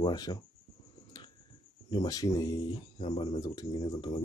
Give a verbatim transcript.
Washa ndio mashine hii ambayo nimeweza kutengeneza.